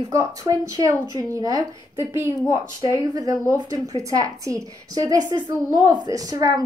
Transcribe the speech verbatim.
We've got twin children, you know, they're being watched over, they're loved and protected. So this is the love that surrounds